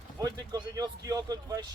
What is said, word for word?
Wojtek Korzeniowski, Okoń dwadzieścia